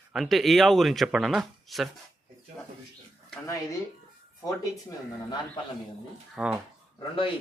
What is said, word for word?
అంతే. ఈ ఆవు గురించి చెప్పండి అన్న సార్. అన్న ఇది ఫోర్ టీక్స్ మీద ఉంది, నాలుగు పళ్ళ మీద ఉంది. రెండో